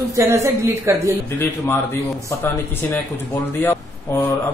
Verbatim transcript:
Channel से delete कर दिया, डिलीट मार दी। वो पता नहीं किसी ने कुछ बोल दिया और अब